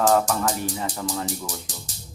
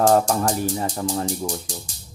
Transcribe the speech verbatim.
uh, panghalina sa mga negosyo.